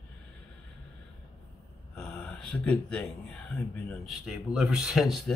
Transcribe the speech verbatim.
Uh, it's a good thing. I've been unstable ever since then.